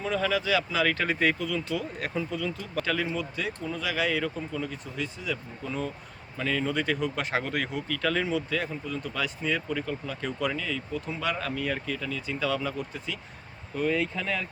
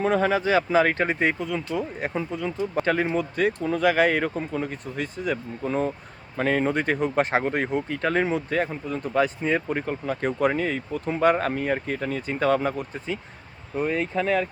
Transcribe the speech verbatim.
মনে হয় না যে আপনার ইটালিতে এই পর্যন্ত এখন পর্যন্ত ইটালির মধ্যে কোনো জায়গায় এরকম কোনো কিছু হয়েছে যে কোনো মানে নদীতে হোক বা সাগরেই হোক ইটালির মধ্যে এখন পর্যন্ত বাইচ নিয়ে পরিকল্পনা কেউ করেনি। এই প্রথমবার আমি আর কি এটা নিয়ে চিন্তা ভাবনা করতেছি। তো এইখানে আর